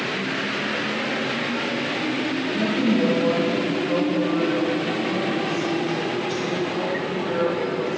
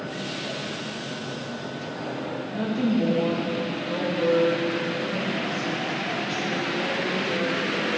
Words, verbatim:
Nothing more, no word.